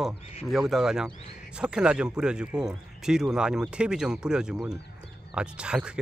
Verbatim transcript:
여기다가 그냥 석회나 좀 뿌려주고 비료나 아니면 탭이 좀 뿌려주면 아주 잘 크게